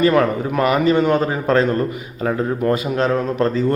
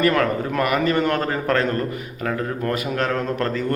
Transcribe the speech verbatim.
മാന്യമാണ്, ഒരു മാന്യം എന്ന് മാത്രമേ പറയുന്നുള്ളൂ, അല്ലാണ്ട് ഒരു മോശം കാലമെന്നോ പ്രതികൂല